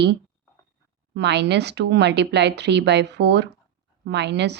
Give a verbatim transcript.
minus two multiply three by four minus